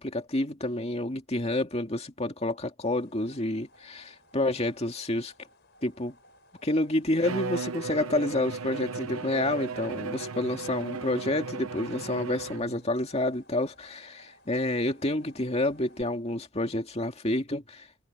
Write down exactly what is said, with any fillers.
aplicativo também é o GitHub, onde você pode colocar códigos e projetos seus, que- tipo, porque no GitHub você consegue atualizar os projetos em tempo real, então você pode lançar um projeto e depois lançar uma versão mais atualizada e tal. É, eu tenho um GitHub, eu tenho alguns projetos lá feitos.